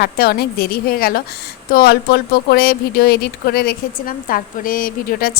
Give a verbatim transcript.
ছাড়তে অনেক দেরি হয়ে গেল, তো অল্প অল্প করে ভিডিও এডিট করে রেখেছিলাম, তারপরে ভিডিওটা